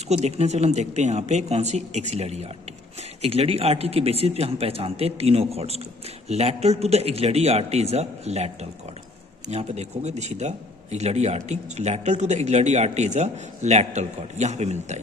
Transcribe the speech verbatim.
इसको देखने से हम देखते हैं यहाँ पे कौन सी एक्सिलरी आर्टरी। एक्सिलरी आर्टरी के बेसिस पे हम पहचानते हैं तीनों कॉर्ड्स को। Lateral to the axillary artery is a lateral cord. यहाँ पे देखोगे this is the axillary artery, lateral to the axillary artery is a lateral cord, यहाँ पे मिलता है।